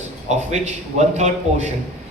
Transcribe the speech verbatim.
of which one third portion